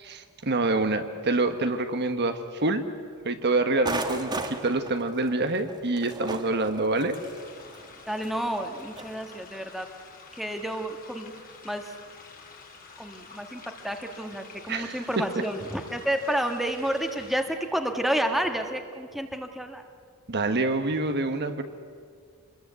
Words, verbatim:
No, de una. Te lo, te lo recomiendo a full. Ahorita voy a arreglarme con un poquito los temas del viaje y estamos hablando, ¿vale? Dale, no, muchas gracias, de verdad. Que yo con más, con más impactada que tú, o sea, que como mucha información. Ya sé para dónde ir, mejor dicho, ya sé que cuando quiero viajar, ya sé con quién tengo que hablar. Dale, obvio, de una, bro.